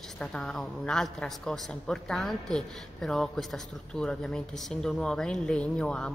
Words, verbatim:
C'è stata un'altra scossa importante, però questa struttura ovviamente essendo nuova in legno ha